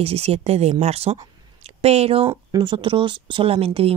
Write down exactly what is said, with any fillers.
diecisiete de marzo, pero nosotros solamente vimos